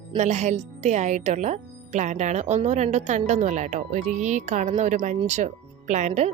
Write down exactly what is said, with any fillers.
നല്ല ഹെൽത്തി ആയിട്ടുള്ള പ്ലാന്റാണ്. ഒന്നോ രണ്ടോ തണ്ടൊന്നുമല്ല കേട്ടോ, ഒരു ഈ കാണുന്ന ഒരു ബഞ്ച് പ്ലാന്റ്